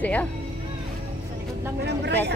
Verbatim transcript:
Ya. Sa likod lang.